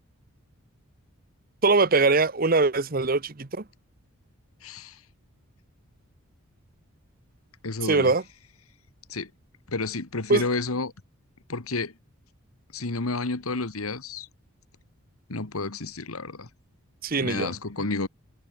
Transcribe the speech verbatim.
Solo me pegaría una vez en el dedo chiquito. Eso Sí, duele. ¿verdad? Sí, pero sí, Pues prefiero eso porque si no me baño todos los días, no puedo existir, la verdad. sí, ni Me da yo. asco conmigo.